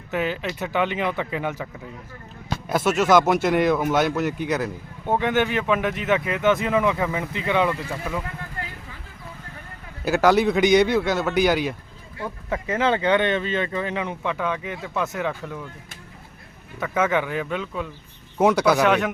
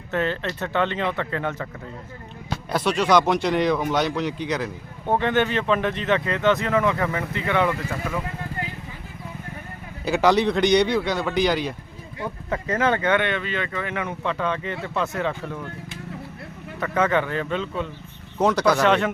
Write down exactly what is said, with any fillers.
ਤੇ ਇੱਥੇ ਟਾਲੀਆਂ ਉਹ ਧੱਕੇ ਨਾਲ ਚੱਕ ਰਹੇ ਆ। ਐਸਓਚਓ ਸਾਹਿਬ ਪਹੁੰਚੇ ਨੇ, ਮੁਲਾਜ਼ਮ ਪਹੁੰਚੇ, ਕੀ ਕਹਿ ਰਹੇ ਨੇ? ਉਹ ਕਹਿੰਦੇ ਵੀ ਇਹ ਪੰਡਤ ਜੀ ਦਾ ਖੇਤ ਆ, ਅਸੀਂ ਉਹਨਾਂ ਨੂੰ ਆਖਿਆ ਮਿਹਨਤੀ ਕਰਾ ਲਓ ਤੇ ਚੱਕ ਲਓ। ਇੱਕ ਟਾਲੀ ਵੀ ਖੜੀ ਹੈ, ਇਹ ਵੀ ਕਹਿੰਦੇ ਵੱਡੀ ਜਾ ਰਹੀ ਹੈ। ਉਹ ਧੱਕੇ ਨਾਲ ਕਹਿ ਰਹੇ ਆ ਵੀ ਇਹਨਾਂ ਨੂੰ ਪਟਾ ਕੇ ਤੇ ਪਾਸੇ ਰੱਖ ਲਓ, ਧੱਕਾ ਕਰ ਰਹੇ ਆ। ਬਿਲਕੁਲ ਕੌਣ ਧੱਕਾ ਕਰ ਰਿਹਾ?